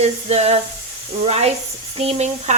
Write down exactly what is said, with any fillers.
is the rice steaming pot.